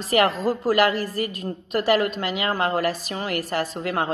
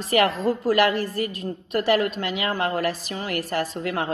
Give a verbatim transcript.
aussi à repolariser d'une totale autre manière ma relation et ça a sauvé ma relation.